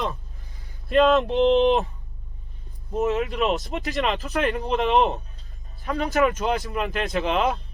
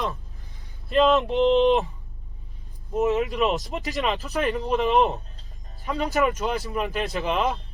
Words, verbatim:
그냥 뭐 뭐 예를 들어 스포티지나 투싼 이런 거보다도 삼성차를 좋아하시는 분한테 제가